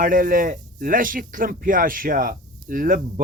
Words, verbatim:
ale le lesit tlampiașa le